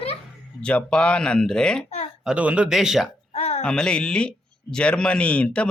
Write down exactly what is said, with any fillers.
Japan ಅಂದರೆ ಅದು ಒಂದು ದೇಶ. ಆಮೇಲೆ ಇಲ್ಲಿ ಜರ್ಮನಿ ಅಂತ